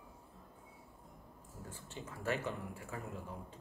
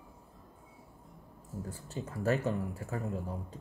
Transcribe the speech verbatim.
근데 솔직히 반다이 거는 데칼 정도가 너무